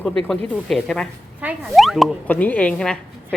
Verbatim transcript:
คุณเป็นคนที่ดูเพจใช่ไหมใช่ค่ะดูคนนี้เองใช่ไหม